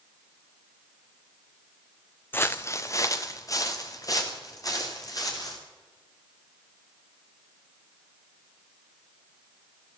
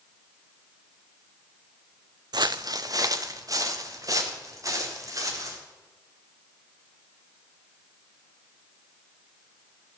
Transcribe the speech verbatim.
(no speech)